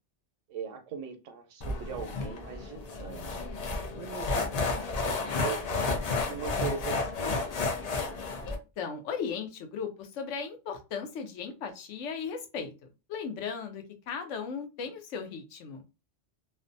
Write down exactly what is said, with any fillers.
Eh, a comentar sobre alguém, mas distante. No no presencial. Então, oriente o grupo sobre a importância de empatia e respeito, lembrando que cada um tem o seu ritmo.